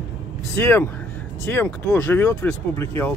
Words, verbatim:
Всем тем, кто живет в Республике Алтай,